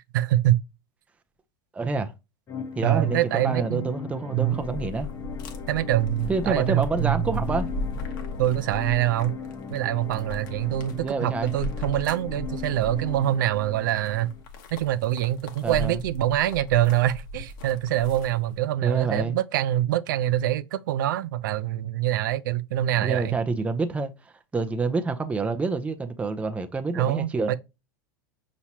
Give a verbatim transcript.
Ờ thế à? Thì đó Ờ, thì đến thế trường cấp tại ba mấy là tôi tôi tôi, tôi, tôi không dám nghỉ nữa. thế mấy trường Thế thế ở mà đây thế tôi mà ông vẫn dám cúp học á? tôi có sợ ai đâu không, với lại một phần là chuyện tôi tôi Ghê cúp vậy học thì trái. tôi thông minh lắm, kiểu tôi sẽ lựa cái môn hôm nào mà gọi là nói chung là tôi dạng tôi cũng quen biết Ờ với bộ máy nhà trường rồi nên là tôi sẽ lựa môn nào mà kiểu hôm nào nó ghê sẽ vậy. bớt căng bớt căng thì tôi sẽ cúp môn đó, hoặc là như nào đấy kiểu, kiểu hôm nào là như Ghê vậy vậy. trái, thì chỉ cần biết thôi. Tưởng chỉ cần biết thằng phát biểu là biết rồi chứ cần còn còn phải quen biết bộ máy nhà Không trường. phải